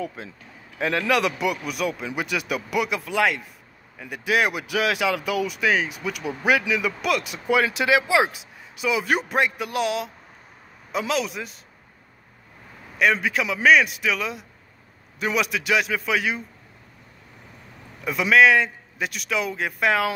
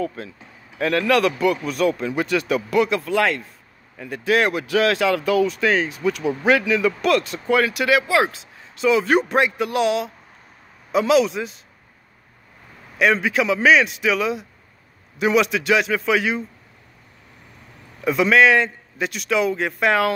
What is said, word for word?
open, and another book was open, which is the book of life. And the dead were judged out of those things which were written in the books according to their works. So if you break the law of Moses and become a man stealer, then what's the judgment for you? If a man that you stole get found